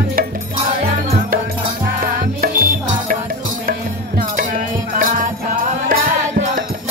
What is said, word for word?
(no speech)